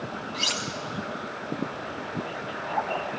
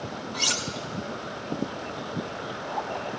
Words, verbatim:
(no speech)